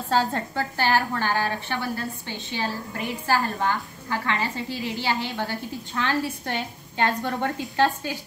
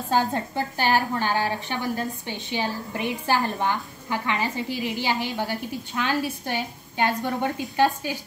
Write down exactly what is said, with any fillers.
असा झटपट तयार होणारा रक्षाबंधन स्पेशल ब्रेडचा हलवा हा खाण्यासाठी रेडी आहे। बघा किती छान दिसतोय, त्याचबरोबर तितकाच टेस्टी